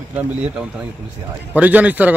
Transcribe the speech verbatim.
मिली है टाउन थाना की पुलिस यहाँ आई। परिजन इस तरह